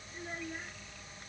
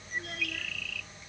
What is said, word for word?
(no speech)